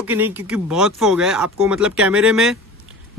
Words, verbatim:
कि नहीं, क्योंकि बहुत फॉग है। आपको मतलब कैमरे में